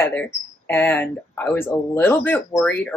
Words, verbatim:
together. And I was a little bit worried